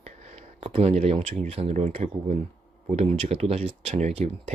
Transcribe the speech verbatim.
그뿐 아니라 영적인 유산으로는 결국은 모든 문제가 또다시 자녀에게